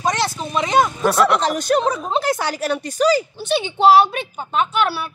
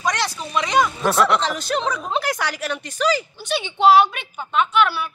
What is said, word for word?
Parehas kong Maria. Unsa ka kalusyo murag mo kay salik anang tisoy. Unsa gikuha og break patakar man.